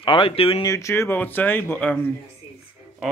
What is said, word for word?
I like doing YouTube, I would say, but um.